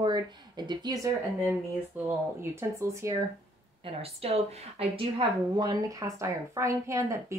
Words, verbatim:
board and diffuser, and then these little utensils here and our stove. I do have one cast iron frying pan that